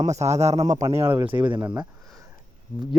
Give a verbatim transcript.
நம்ம சாதாரணமாக பண்ணையாளர்கள் செய்வது என்னென்னா